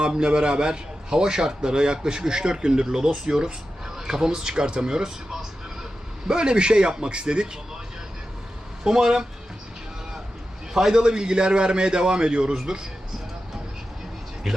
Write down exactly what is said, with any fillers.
Abimle beraber hava şartları yaklaşık üç dört gündür lodos yiyoruz. Kafamızı çıkartamıyoruz. Böyle bir şey yapmak istedik. Umarım faydalı bilgiler vermeye devam ediyoruzdur.